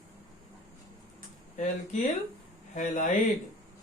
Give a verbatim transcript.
Alkyl halide.